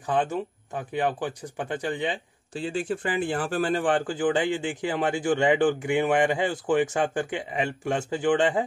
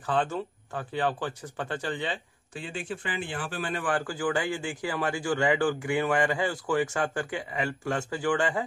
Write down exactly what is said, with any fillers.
दिखा दूं ताकि आपको अच्छे से पता चल जाए। तो ये देखिए फ्रेंड, यहाँ पे मैंने वायर को जोड़ा है। ये देखिए हमारी जो रेड और ग्रीन वायर है उसको एक साथ करके एल प्लस पे जोड़ा है